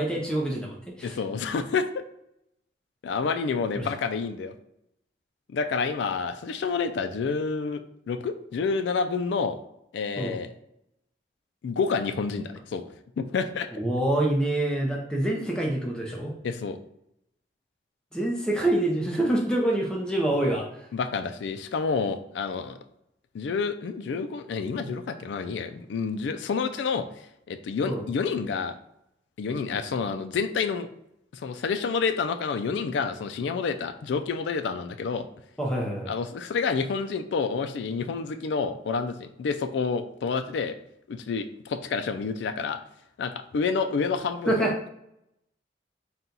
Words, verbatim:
大体中国人だもんね。そうそう。あまりにもね、バカでいいんだよ。だから今、サジェスションモデータじゅうろく?じゅうなな 分の、えーうん、ごが日本人だね。そう。多いね。だって全世界でってことでしょ？え、そう。全世界でじゅうご日本人は多いわ。バカだし、しかも、あの、じゅう、じゅうご、え、今じゅうろくだっけな、いや、そのうちの、えっと、よにんが、よにん、あ、その、あの、全体の、そのサジェスションモデレーターの中のよにんが、そのシニアモデレーター、上級モデレーターなんだけど、あ、はいはいはい、あの、それが日本人と、もう一人日本好きのオランダ人で、そこを友達で、うち、こっちからしても身内だから、なんか、上の、上の半分